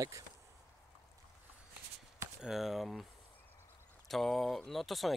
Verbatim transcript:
to, no to są